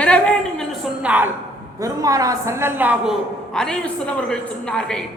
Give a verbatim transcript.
பெற வேண்டும் என்று சொன்னால் பெருமானார் ஸல்லல்லாஹு அலைஹி வஸல்லம் அவர்கள் சொன்னார்கள்,